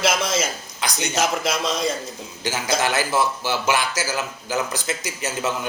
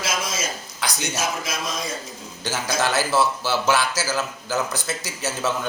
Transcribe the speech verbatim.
perdamaian, aslinya perdamaian gitu. Dengan kata lain bahwa Belate dalam dalam perspektif yang dibangun